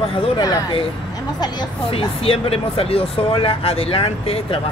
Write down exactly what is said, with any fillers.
Trabajadora, claro, la que hemos salido sola. Sí, siempre hemos salido sola, adelante, trabajando.